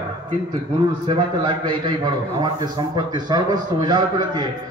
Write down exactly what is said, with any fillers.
কিন্তু গুরুর সেবাতে লাগবে এটাই বড়। আমার যে সম্পত্তি সর্বস্ব উজাড় করে দিয়ে